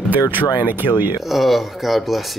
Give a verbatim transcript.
they're trying to kill you. Oh, God bless you.